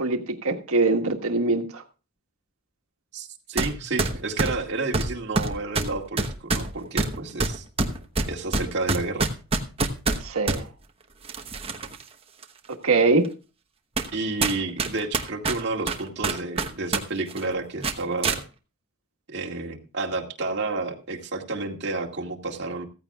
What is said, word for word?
política que de entretenimiento. Sí, sí, es que era, era difícil no ver el lado político, ¿no? Porque pues es, es acerca de la guerra. Sí. Ok. Y de hecho creo que uno de los puntos de, de esa película era que estaba eh, adaptada exactamente a cómo pasaron